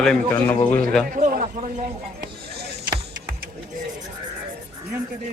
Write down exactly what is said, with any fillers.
मित्रांनो बघू शकता